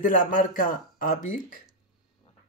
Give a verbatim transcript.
de la marca Abic.